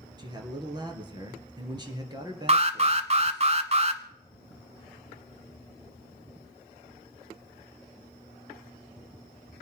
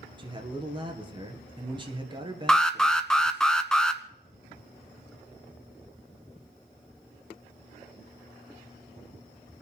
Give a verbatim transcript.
She had a little lad with her, and when she had got her bag filled,